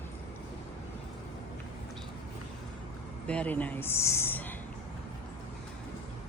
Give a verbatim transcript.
Very nice.